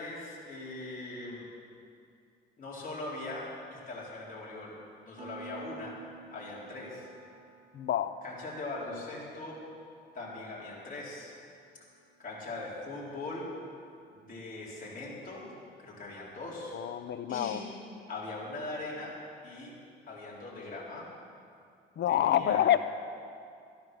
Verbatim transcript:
eh, no solo había instalaciones de voleibol, no solo había una, habían tres. Wow. Canchas de baloncesto también habían tres. Cancha de fútbol, de cemento, creo que habían dos. Oh, y había una de arena y habían dos de grama. No, pero...